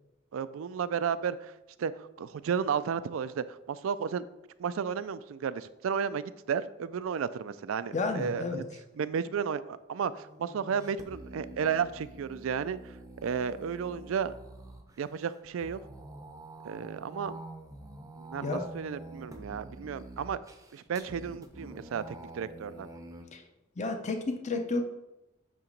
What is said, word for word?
E, Bununla beraber işte hocanın alternatifi var. İşte Masuako sen küçük maçlarda oynamıyor musun kardeşim? Sen oynama git der. Öbürünü oynatır mesela. Hani Yani e, evet. me- mecburen oyn- ama Masuako'ya mecbur e, el ayak çekiyoruz yani. E, öyle olunca yapacak bir şey yok. E, ama yani nasıl Ya söylenir bilmiyorum ya. Bilmiyorum ama ben şeyden umutluyum mesela teknik direktörden. ya teknik direktör